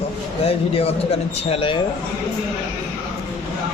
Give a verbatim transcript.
video করতে পারেন ছেলে